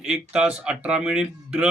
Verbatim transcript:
एक तास अठरा मिनिट ड्रम